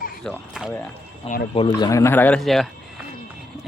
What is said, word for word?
જો હવે અમારે ભોલું જણ નખરા કરે છે